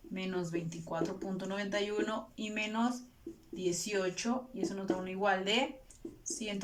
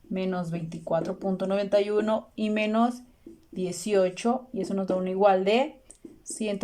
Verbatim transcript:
menos veinticuatro punto noventa y uno y menos dieciocho, y eso nos da un igual de ciento